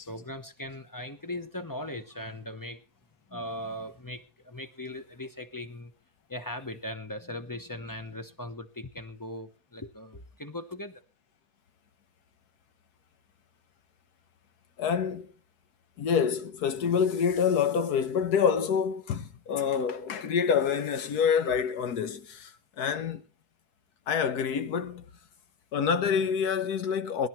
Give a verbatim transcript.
Programs can uh, increase the knowledge and uh, make uh, make make re- recycling a habit, and uh, celebration and responsibility can go like uh, can go together. And yes, festival create a lot of waste, but they also uh, create awareness. You are right on this, and I agree. But another areas is like